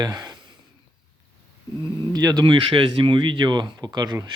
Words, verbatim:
Я думаю, що я зніму відео, покажу.